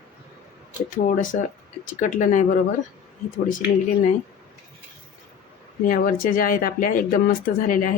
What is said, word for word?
ते थोडंसं चिकटलं नाही बरोबर, ही थोडीशी निघली नाही. यावरच्या ज्या आहेत आपल्या एकदम मस्त झालेल्या आहेत.